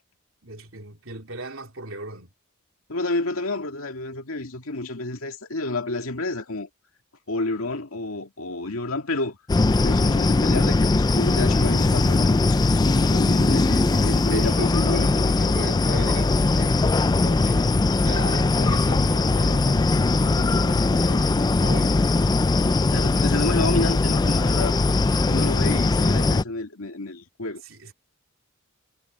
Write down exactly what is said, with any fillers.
De hecho, que, que pelean más por LeBron. Pero también, pero también, pero, o sea, yo creo que he visto que muchas veces la, esta- la pelea siempre es esa, como o LeBron o, o Jordan, pero yo no he visto mucho esa pelea de que pues uno ya ha hecho más hasta famoso ese, ese pecho con ese nombre. Pues no lo vamos a mentir, o sea, eh, Russell Ya no, es demasiado dominante, ¿no? Es demasiado, uno lo ve y se ve la diferencia en el, en el, en el juego. sí,